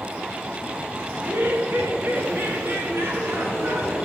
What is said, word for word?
(no speech)